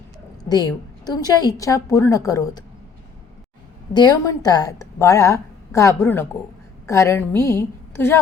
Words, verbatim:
देव तुमच्या इच्छा पूर्ण करोत. देव म्हणतात, बाळा घाबरू नको, कारण मी तुझ्या